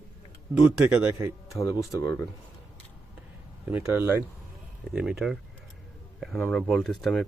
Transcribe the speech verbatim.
দূর থেকে দেখাই তাহলে বুঝতে পারবেন। মিটার লাইন, এই যে মিটার। এখন আমরা ভোল্টেজটা